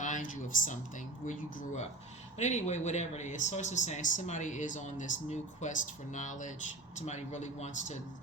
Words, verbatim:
remind you of something where you grew up. But anyway, whatever it is, Source is saying somebody is on this new quest for knowledge. Somebody really wants to